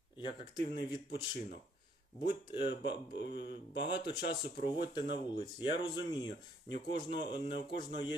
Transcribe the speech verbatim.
як активний відпочинок. Будь, багато часу проводьте на вулиці. Я розумію, не у кожного, не у кожного є